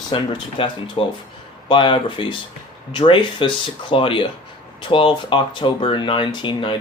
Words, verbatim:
December twenty twelve. Biographies. Dreyfus Claudia, twelfth October nineteen ninety.